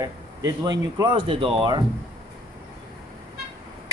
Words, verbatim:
that when you close the door,